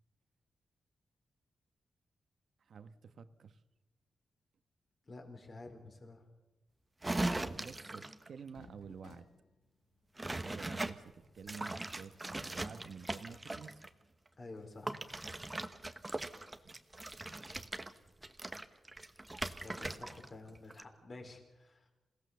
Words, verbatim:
حاول تفكر. لا مش عارف بصراحة. بص الكلمة أو الوعد، الكلمة أو الوعد من غير ما تلمس. أيوة صح. صح فعلا، عندك حق. ماشي